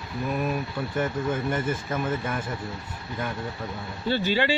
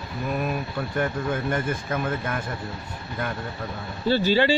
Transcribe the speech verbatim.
ମୁଁ ପଞ୍ଚାୟତ ଏନ୍ଏଚଏସ୍ କାମରେ ଗାଁ ସାଥି ଗାଁରେ ପ୍ରଧାନ।